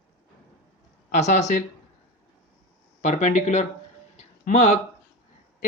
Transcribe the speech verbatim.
असा असेल परपेंडिक्युलर. मग